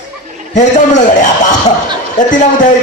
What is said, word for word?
हे जमलं गड्या आता तिला